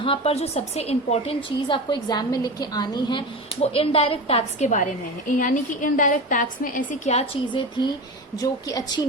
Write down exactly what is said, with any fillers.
यहाँ पर जो सबसे इम्पोर्टेंट चीज आपको एग्जाम में लिख के आनी है वो इनडायरेक्ट टैक्स के बारे में है, यानी कि इनडायरेक्ट टैक्स में ऐसी क्या चीजें थी जो कि अच्छी